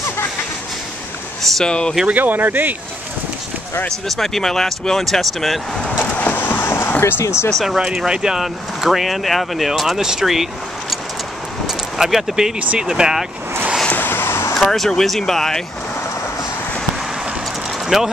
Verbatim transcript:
So here we go on our date. All right, so this might be my last will and testament. Christy insists on riding right down Grand Avenue on the street. I've got the baby seat in the back. Cars are whizzing by. No